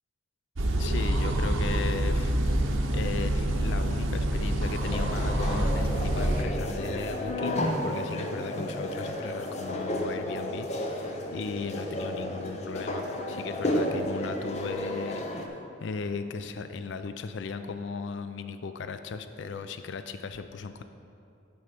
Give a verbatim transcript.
Sí, yo creo que eh, la única experiencia que he tenido mala con este tipo de empresas de Booking, porque sí que es verdad que he usado otras empresas como Airbnb y no he tenido ningún problema. Sí que es verdad que en una tuve eh, que sa- en la ducha salían como mini cucarachas, pero sí que la chica se puso en contacto